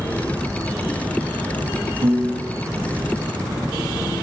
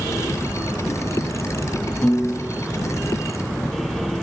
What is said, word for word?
(no speech)